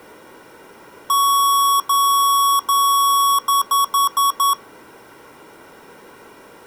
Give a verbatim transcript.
(no speech)